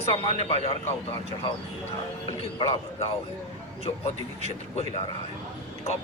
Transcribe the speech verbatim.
सामान्य बाजार का उतार चढ़ाव नहीं था, बल्कि बड़ा बदलाव है जो औद्योगिक क्षेत्र को हिला रहा है।